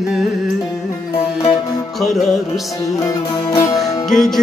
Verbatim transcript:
Kararırsın gece